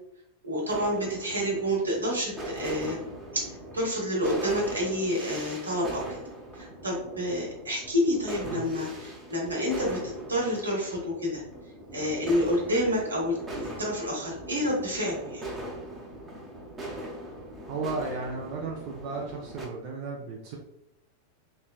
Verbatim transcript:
وطبعًا بتتحرج وما بتقدرش ت آآ ترفض للي قدّامك أي آآ طلب أو كده. طب احكِ لي طيب لمّا لمّا أنت بتضطر ترفض وكده، آآ اللي قدّامك أو الطرف الآخر إيه رد فعله يعني؟ هو يعني لمّا باجي أرفض بقى الشخص اللي قدّامي ده بيتص